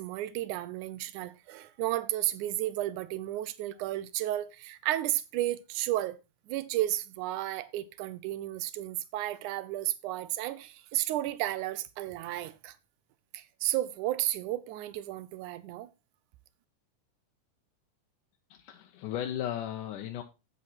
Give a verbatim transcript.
multidimensional, not just visible but emotional, cultural, and spiritual, which is why it continues to inspire travelers, poets, and storytellers alike. So, what's your point you want to add now? Well, uh, you know.